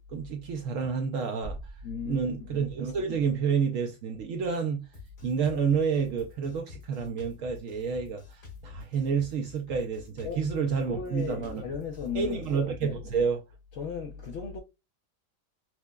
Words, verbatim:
끔찍히 사랑한다는 그런 음, 역설적인 표현이 될 수 있는데, 이러한 인간 언어의 그 패러독시칼한 면까지 에이아이가 다 해낼 수 있을까에 대해서 제가 어, 기술을 잘 모릅니다만, A님은 어떻게 보세요? 저는 그 정도